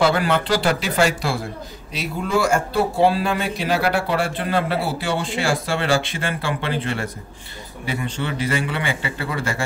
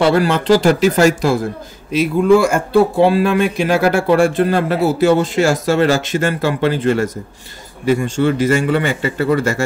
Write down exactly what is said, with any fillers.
পাবেন মাত্র thirty five thousand. এইগুলো এত কম দামে কেনাকাটা করার জন্য আপনাকে অতি অবশ্যই আসতে হবে রাক্ষিদান কোম্পানি জুয়েলার্সে। দেখুন শুধু ডিজাইনগুলো আমি একটা একটা করে দেখা